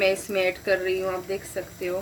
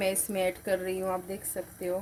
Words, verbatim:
मैं इसमें ऐड कर रही हूँ, आप देख सकते हो।